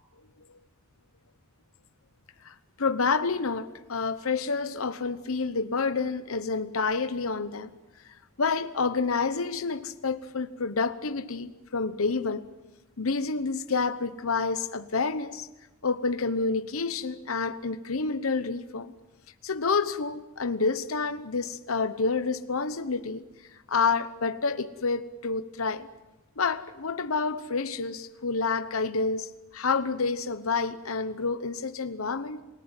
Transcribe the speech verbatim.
Probably not. Uh, freshers often feel the burden is entirely on them. While organizations expect full productivity from day one, bridging this gap requires awareness, open communication, and incremental reform. So, those who understand this uh, dual responsibility are better equipped to thrive. But what about freshers who lack guidance? How do they survive and grow in such environment?